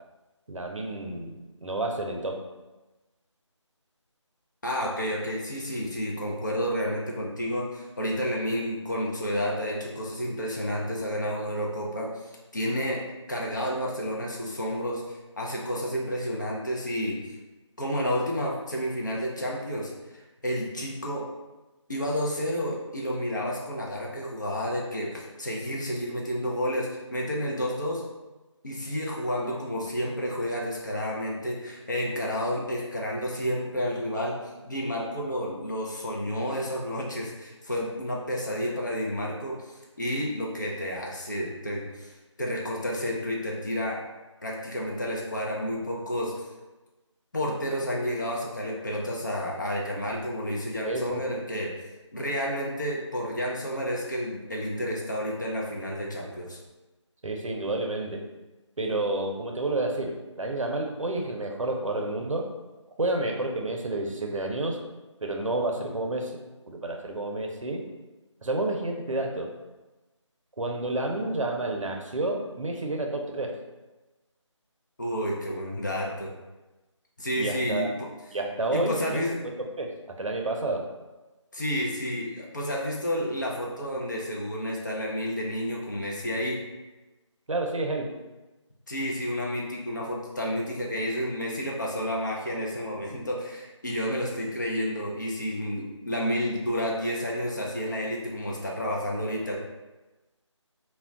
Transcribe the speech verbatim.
Lamine no va a ser el top. Ah, ok, ok, sí, sí, sí, concuerdo realmente contigo. Ahorita Lamine con su edad ha hecho cosas impresionantes, ha ganado una Eurocopa, tiene cargado al Barcelona en sus hombros, hace cosas impresionantes y como en la última semifinal de Champions, el chico iba dos cero y lo mirabas con la cara que jugaba de que seguir, seguir metiendo goles, meten el dos dos y sigue jugando como siempre, juega descaradamente, encarado, encarando siempre al rival. Di Marco lo, lo soñó esas noches, fue una pesadilla para Di Marco y lo que te hace, te, te recorta el centro y te tira prácticamente a la escuadra. Muy pocos porteros han llegado a sacarle pelotas a, a Yamal, como lo hizo Jan Sí. Sommer, que realmente por Jan Sommer es que el, el Inter está ahorita en la final de Champions. Sí, sí, indudablemente. Pero, como te vuelvo a decir, Lamine Yamal hoy es el mejor jugador del mundo. Juega mejor que Messi a los diecisiete años, pero no va a ser como Messi. Porque para ser como Messi. O sea, vos imagínate este dato. Cuando Lamine Yamal nació, Messi ya era top tres. Uy, qué buen dato. Sí, Y sí, y, po- hasta, y hasta y pues hoy, has Messi fue visto, top tres hasta el año pasado. sí, sí, pues has visto la foto donde según está la mil de niño con Messi ahí. Claro, sí, es él. Sí, sí, una mítica, una foto tan mítica que es Messi le pasó la magia en ese momento y yo me lo estoy creyendo. Y si la mil dura diez años así en la élite como está trabajando ahorita,